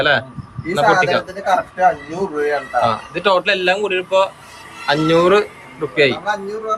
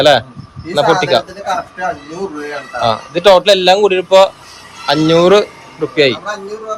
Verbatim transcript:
അല്ലേ? ഇത് ടോട്ടൽ എല്ലാം കൂടി ഇപ്പൊ അഞ്ഞൂറ് റുപ്യായി.